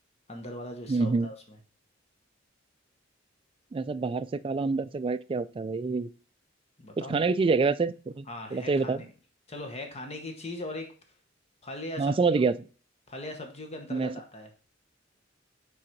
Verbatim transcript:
अंदर वाला जो हिस्सा हम्म होता हम्म। है उसमें। ऐसा बाहर से काला अंदर से वाइट क्या होता है भाई? कुछ बताओ। खाने की चीज है क्या वैसे? थोड़ा हाँ थोड़ा सा है ये बताओ। खाने। चलो है खाने की चीज और एक फल या हाँ समझ सब्जियों। गया था। फल या सब्जियों के मैं अंतर्गत आता है।